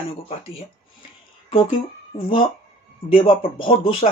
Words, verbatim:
को कहती है, क्योंकि वह देवा पर बहुत गुस्सा